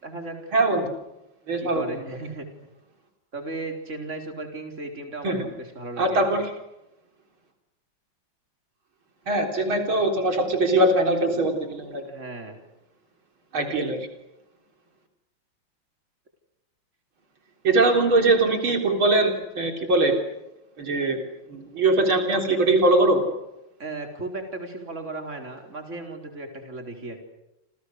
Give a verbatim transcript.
দেখা যাক। হ্যাঁ বন্ধু, বেশ ভালো করে। তবে চেন্নাই সুপার কিংস এই টিমটা আমার বেশ ভালো লাগে। আর তারপর হ্যাঁ, চেন্নাই তো তোমার সবচেয়ে বেশি বার ফাইনাল খেলছে বলতে গেলে হ্যাঁ আইপিএল এর। এছাড়া বন্ধু ওই যে তুমি কি ফুটবলের কি বলে ওই যে ইউএফএ চ্যাম্পিয়ন্স লিগ ওটা কি ফলো করো? খুব একটা বেশি ফলো করা হয় না, মাঝে মধ্যে দুই একটা খেলা দেখি আর কি।